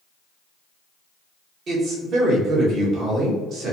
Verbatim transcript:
"It's very good of you, Polly," said